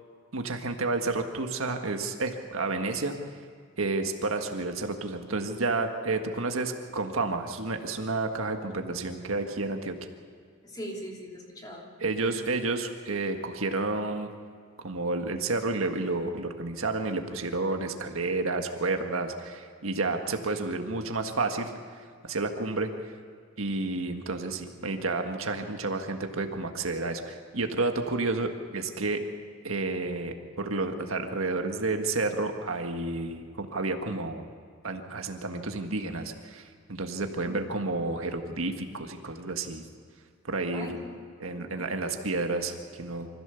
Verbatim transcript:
mucha gente va al Cerro Tusa, es, eh, a Venecia, es para subir al Cerro Tusa. Entonces ya eh, tú conoces Confama, es una, es una caja de compensación que hay aquí en Antioquia. Sí, sí, sí, lo he escuchado. Ellos, ellos eh, cogieron como el, el cerro y, le- y lo, y lo organizaron y le pusieron escaleras, cuerdas y ya se puede subir mucho más fácil hacia la cumbre y entonces sí, eh, ya mucha, gen- mucha más gente puede como acceder a eso. Y otro dato curioso es que eh, por los alrededores del cerro hay, había como an- asentamientos indígenas, entonces se pueden ver como jeroglíficos y cosas así por ahí Ay, en, en la- en las piedras que uno